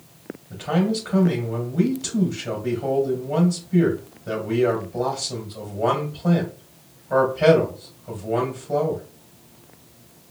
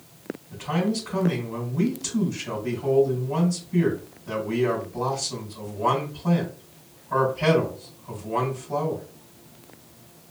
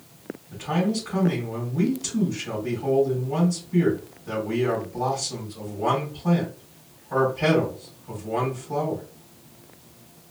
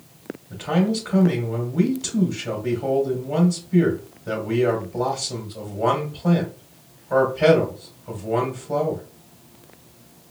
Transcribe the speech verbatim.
The time is coming when we too shall behold in one spirit that we are blossoms of one plant, or petals of one flower.